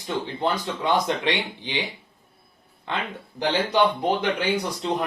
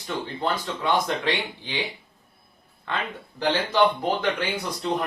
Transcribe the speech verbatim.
to, it wants to cross the train A, and the length of both the trains is two hundred.